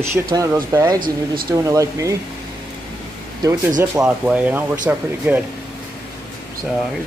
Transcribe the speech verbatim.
A shit ton of those bags and you're just doing it like me, do it the Ziploc way, you know, it works out pretty good. So here's